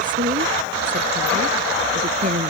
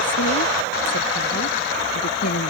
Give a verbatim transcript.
Snail, said Peter, with a pin in